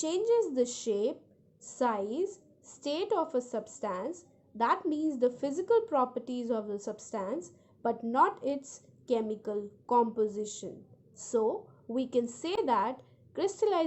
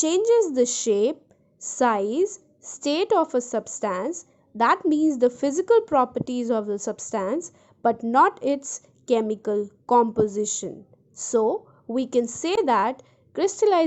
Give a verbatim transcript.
changes the shape, size, state of a substance, that means the physical properties of the substance but not its chemical composition. So, we can say that crystallization